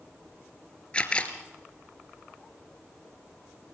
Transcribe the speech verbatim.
(no speech)